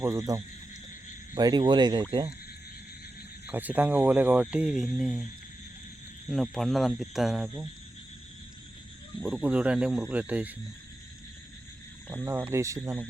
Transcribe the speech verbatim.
చూద్దాం. బయటికి పోలేదు అయితే ఖచ్చితంగా పోలే కాబట్టి ఇన్ని ఇన్ని పండుగ అనిపిస్తుంది నాకు. మురుకు చూడండి, మురుకులు ఎట్లా వేసింది, పండుగ అట్లా వేసింది అనుకో.